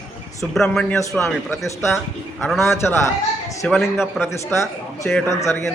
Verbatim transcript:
సుబ్రహ్మణ్య స్వామి ప్రతిష్ట, అరుణాచల శివలింగ ప్రతిష్ట చేయటం జరిగింది.